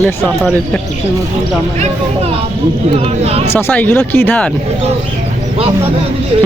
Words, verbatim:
চাচা এগুলো কি ধান?